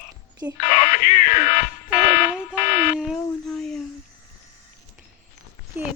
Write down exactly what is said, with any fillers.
Okay. Come here. Okay.